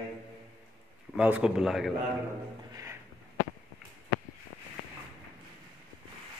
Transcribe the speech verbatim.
मैं उसको बुला के ला